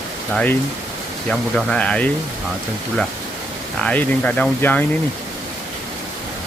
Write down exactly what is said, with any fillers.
lain yang mudah naik air, ha, tentulah naik air dia tak ada hujan ini ni.